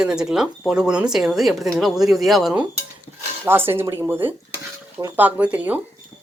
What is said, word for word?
தெரிஞ்சுக்கலாம். பொழு பொழுன்னு செய்கிறது எப்படி தெரிஞ்சுக்கலாம். உதிரி உதிரியாக வரும் லாஸ்ட் செஞ்சு முடிக்கும்போது உங்களுக்கு பார்க்கும்போது தெரியும்.